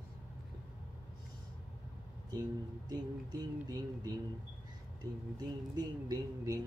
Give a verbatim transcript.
Ding ding ding ding ding ding ding ding ding ding.